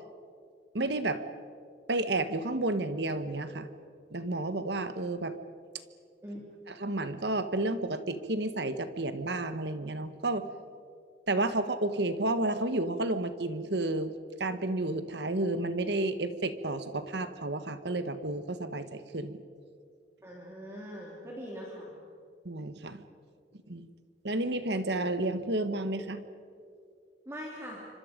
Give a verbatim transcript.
ไม่ได้แบบไปแอบอยู่ข้างบนอย่างเดียวอย่างเงี้ยค่ะแต่หมอก็บอกว่า เออแบบ อืม ทำหมันก็เป็นเรื่องปกติที่นิสัยจะเปลี่ยนบ้าง อะไรอย่างเงี้ยเนาะ ก็ แต่ว่าเขาก็โอเค เพราะว่าเวลาเขาหิวเขาก็ลงมากิน คือการเป็นอยู่สุดท้าย คือมันไม่ได้เอฟเฟกต์ต่อสุขภาพเขาอะค่ะ ก็เลยแบบ เออ ก็สบายใจขึ้น อา ก็ดีนะคะ ใช่ค่ะ อือ แล้วนี่มี แพลน จะเลี้ยงเพิ่มบ้างไหมคะ? ไม่ค่ะ